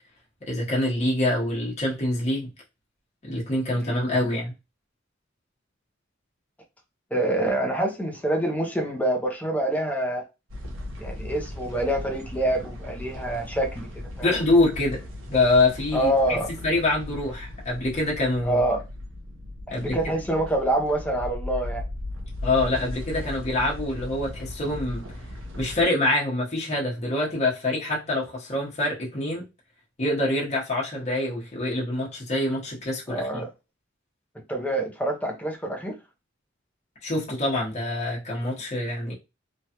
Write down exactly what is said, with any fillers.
إذا كان الليجا أو الشامبيونز ليج، الاتنين كانوا تمام قوي يعني. آه، انا حاسس ان السنه دي الموسم بقى برشلونه بقى ليها يعني اسم، وبقى ليها طريقه لعب، وبقى ليها شكل كده، في فاهم؟ حضور كده بقى، في تحس اه. الفريق بقى عنده روح. قبل كده كانوا اه. قبل قبل كده كده تحس ان هم كانوا بيلعبوا مثلا على الله يعني. اه لا، قبل كده كانوا بيلعبوا اللي هو تحسهم مش فارق معاهم، مفيش هدف. دلوقتي بقى الفريق حتى لو خسران فرق اتنين يقدر يرجع في عشر دقايق ويخ- ويقلب الماتش زي ماتش الكلاسيكو الأخير. اه. انت اتفرجت على الكلاسيكو الاخير؟ شفته طبعا، ده كان ماتش يعني